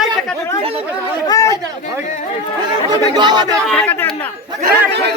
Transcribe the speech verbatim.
টাকা দেন না।